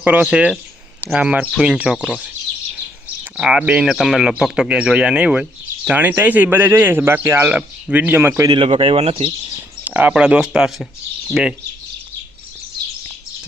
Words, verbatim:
ચક્રો છે, આ મારા ફૂઈનો છોકરો છે। આ બેને તમે લગભગ તો ક્યાંય જોયા નહીં હોય, જાણીતા છે એ બધા જોઈએ છે, બાકી આ વિડીયોમાં કોઈ દી લગભગ આવ્યા નથી। આ આપણા દોસ્તાર છે બે।